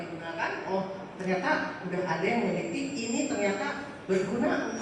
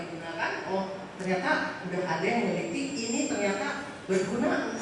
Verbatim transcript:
Gunakan, oh ternyata udah ada yang meneliti ini ternyata berguna